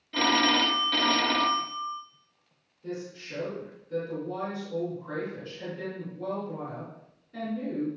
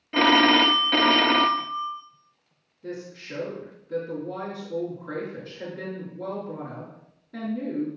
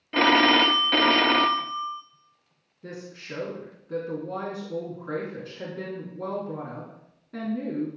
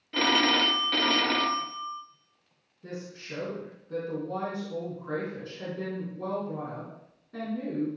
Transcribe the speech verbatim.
This showed that the wise old crayfish had been well brought up and knew